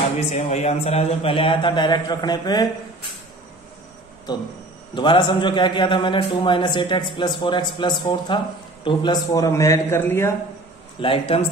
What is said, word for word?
अभी सेम वही आंसर है जो पहले आया था डायरेक्ट रखने पे। तो दोबारा समझो क्या किया था मैंने, to minus eight x plus four x plus four था, टू प्लस फोर हमने ऐड कर लिया, लाइक टर्म्स